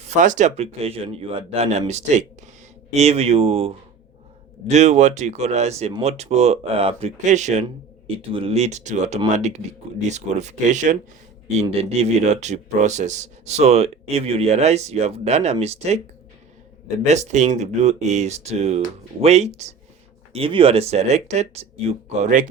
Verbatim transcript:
first application, you had done a mistake. If you do what we call as a multiple uh, application, it will lead to automatic disqualification in the D V lottery process. So if you realize you have done a mistake, the best thing to do is to wait. If you are selected, you correct